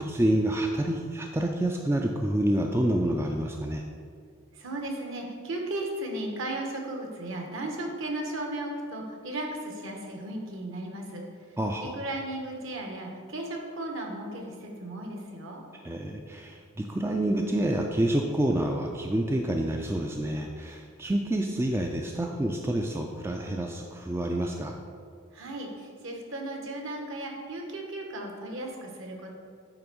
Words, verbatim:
全員が働き、働きやすくなる工夫にはどんなものがありますかね？そうですね。休憩室に観葉植物や暖色系の照明を置くとリラックスしやすい雰囲気になります。はあリクはあ。ライニングチェアや軽食コーナーを設ける施設も多いですよ。えー、リクライニングチェアや軽食コーナーは気分転換になりそうですね。休憩室以外でスタッフのストレスを減らす工夫はありますか？はい。シフトの柔軟化や有給休暇を取りやすくすること